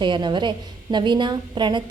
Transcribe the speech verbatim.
ಶಯನವರೇ ನವೀನ ಪ್ರಣತಿ